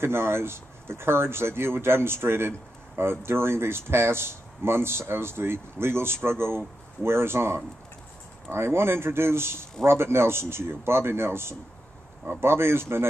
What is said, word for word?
recognize the courage that you demonstrated uh, during these past months as the legal struggle wears on. I want to introduce Robert Nelson to you, Bobby Nelson. Uh, Bobby has been a